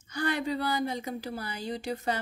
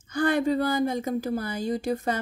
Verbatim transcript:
Hi everyone, welcome to my YouTube family.